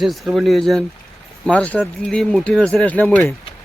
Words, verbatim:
सर्व नियोजन महाराष्ट्रातली मोठी नर्सरी असल्यामुळे